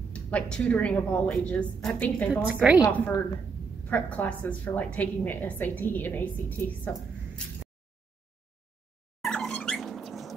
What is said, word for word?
like tutoring of all ages. I think they've That's also great. offered prep classes for like taking the S A T and A C T. So